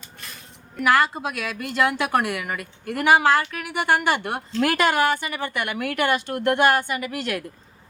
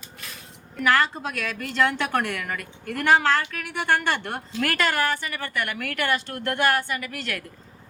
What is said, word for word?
ನಾಲ್ಕು ಬಗೆಯ ಬೀಜ ಅಂತ ತಕೊಂಡಿದ್ದೇನೆ ನೋಡಿ. ಇದು ನಾ ಮಾರ್ಕೆಟಿಂದ ತಂದದ್ದು. ಮೀಟರ್ ಅಲಸಂಡೆ ಬರ್ತಲ್ಲ, ಮೀಟರ್ ಅಷ್ಟು ಉದ್ದದ ಅಲಸಂಡೆ ಬೀಜ ಇದು.